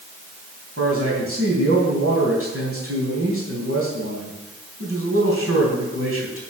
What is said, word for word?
As far as I can see, the open water extends to an east and west line, which is a little short of the glacier tip.